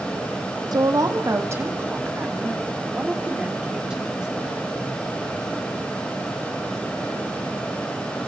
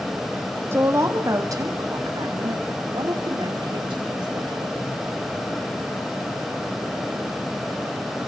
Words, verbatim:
So along about ten o'clock that night, one of the men